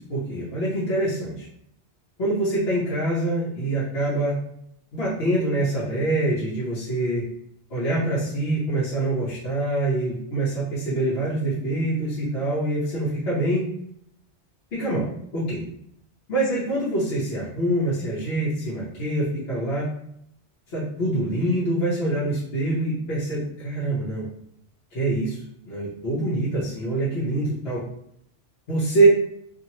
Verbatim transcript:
Por quê? Olha que interessante. Quando você está em casa e acaba batendo nessa bad de você olhar para si, começar a não gostar e começar a perceber vários defeitos e tal, e aí você não fica bem, fica mal, ok. Mas aí quando você se arruma, se ajeita, se maquia, fica lá, está tudo lindo, vai se olhar no espelho e percebe, caramba, não, que é isso? Não, eu tô bonita assim, olha que lindo e tal. Você